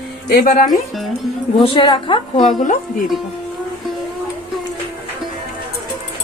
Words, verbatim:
এবার আমি ঘষে রাখা খোয়াগুলো দিয়ে দিব।